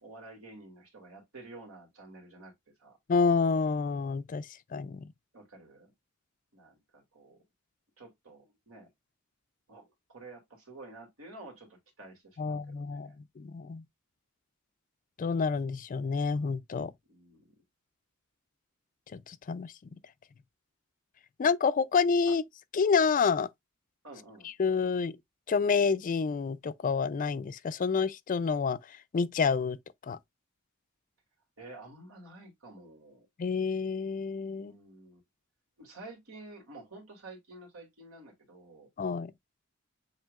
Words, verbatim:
お笑い芸人の人がやってるようなチャンネルじゃなくてさ。うーん、確かに。わかる？なんかこう、ちょっとね、あ、これやっぱすごいなっていうのをちょっと期待してしまうけどね。どうなるんでしょうね、ほんと。うん、ちょっと楽しみだけど。なんか他に好きな、うんうん、そういう著名人とかはないんですか？その人のは見ちゃうとか。えー、あんまないかも。えー、うん、最近、もうほんと最近の最近なんだけど、はい。